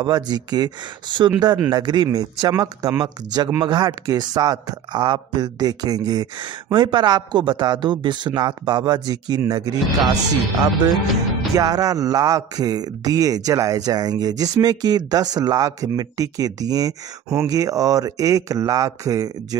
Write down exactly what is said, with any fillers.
बाबा जी के सुंदर नगरी में चमक दमक जगमगाहट के साथ आप देखेंगे। वहीं पर आपको बता दूं, विश्वनाथ बाबा जी की नगरी काशी अब ग्यारह लाख दिए जलाए जाएंगे, जिसमें कि दस लाख मिट्टी के दिए होंगे और एक लाख जो